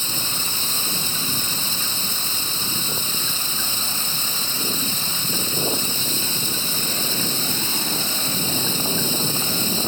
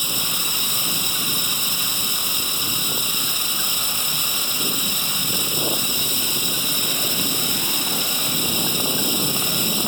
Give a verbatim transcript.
(no speech)